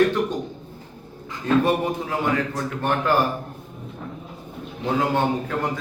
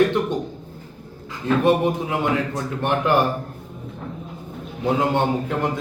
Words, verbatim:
రైతుకు ఇవ్వబోతున్నాం అనేటువంటి మాట మొన్న మా ముఖ్యమంత్రి